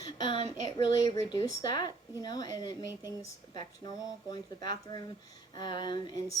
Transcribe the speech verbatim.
Um, it really reduced that, you know, and it made things back to normal, going to the bathroom, um, and